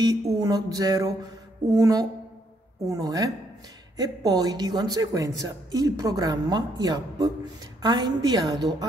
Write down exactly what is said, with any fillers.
I uno zero uno uno è, e poi di conseguenza il programma I A P ha inviato